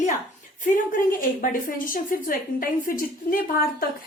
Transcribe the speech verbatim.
लिया, फिर हम करेंगे एक बार डिफरेंशिएशन, फिर सेकंड टाइम, फिर जितने बार तक